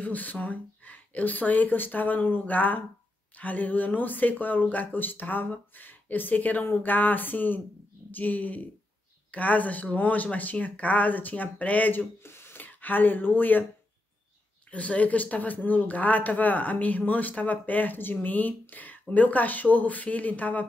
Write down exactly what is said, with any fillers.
um sonho. Eu sonhei que eu estava num lugar, aleluia, eu não sei qual é o lugar que eu estava. Eu sei que era um lugar assim de casas longe, mas tinha casa, tinha prédio, aleluia. Eu sonhei que eu estava no lugar, tava, a minha irmã estava perto de mim, o meu cachorro, o feeling, estava